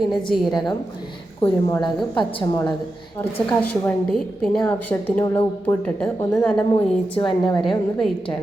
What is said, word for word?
പിന്നെ ജീരകം, കുരുമുളക്, പച്ചമുളക്, കുറച്ച് കശുവണ്ടി, പിന്നെ ആവശ്യത്തിനുള്ള ഉപ്പ് ഇട്ടിട്ട് ഒന്ന് നല്ല മൊരിച്ച് വന്ന വരെ ഒന്ന് വെയിറ്റ് ചെയ്യണം.